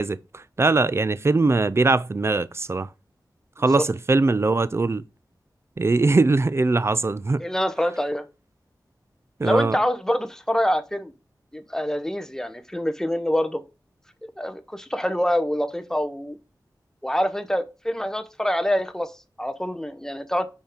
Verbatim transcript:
كذا. لا لا، يعني فيلم بيلعب في دماغك الصراحة. خلص بالظبط. الفيلم اللي هو تقول ايه اللي إيه اللي حصل. ايه اللي انا اتفرجت عليه ده؟ لو انت اه. عاوز برضو تتفرج على فيلم يبقى لذيذ، يعني فيلم فيه منه برضو قصته حلوه ولطيفه و... وعارف انت فيلم هتقعد تتفرج عليه يخلص على طول، من يعني تقعد